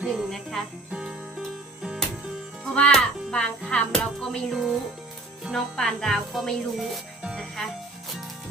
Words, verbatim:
หนึ่งนะคะเพราะว่าบางคำเราก็ไม่รู้น้องปานดาวก็ไม่รู้นะคะ